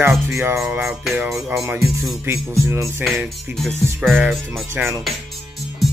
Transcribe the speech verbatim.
Out to y'all out there, all, all my YouTube peoples, you know what I'm saying? People that subscribe to my channel.